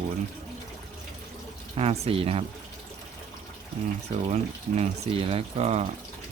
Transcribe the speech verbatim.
ศูนย์ห้าสี่นะครับศูนย์หนึ่งสี่แล้วก็